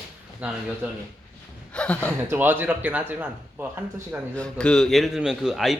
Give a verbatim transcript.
나는 여전히 좀 어지럽긴 하지만 뭐 한두 시간 이 정도. 그 예를 들면 그 아이